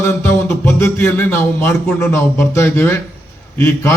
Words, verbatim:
ಒಂದು ಪದ್ಧತಿಯಲ್ಲಿ ನಾವು ಮಾಡಿಕೊಂಡು ನಾವು ಬರ್ತಾ ಇದ್ದೇವೆ. ಈ